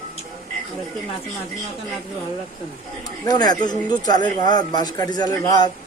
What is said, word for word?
দেখুন এত সুন্দর চালের ভাত, বাঁশকাঠি চালের ভাত